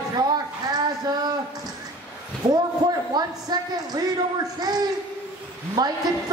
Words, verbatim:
Josh has a four point one second lead over Shane. Mike and